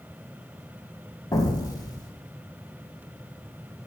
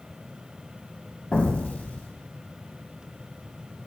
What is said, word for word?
(no speech)